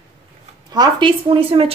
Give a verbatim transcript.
half tea spoon इसमें मैं